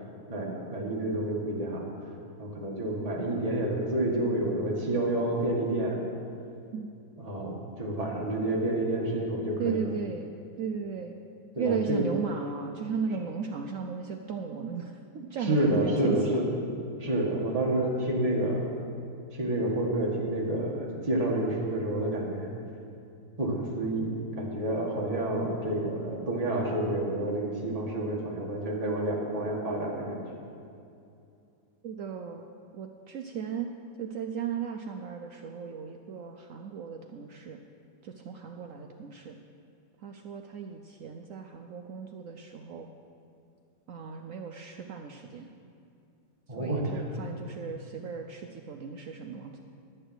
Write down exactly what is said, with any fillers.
买买一堆东西回家，然后可能就买了一点点东西，所以就有什么七幺幺便利店啊，就晚上直接便利店吃一口就可对以了，对对对对对，对吧？越来越像牛这马了，就像那个农场上的那些动物，那个战斗是的，是的，是力挺强。的，是的。我当时听这个听这个播客，听这个介绍这个书的时候，我感觉不可思议，感觉好像这个东亚社会和这个西方社会好像完全在往两个方向发展的感觉。是的，我之前就在加拿大上班儿的时候，有一个韩国的同事，就从韩国来的同事，他说他以前在韩国工作的时候，啊、没有吃饭的时间，所以哦，他天呐，发现就是随便儿吃几口零食什么的，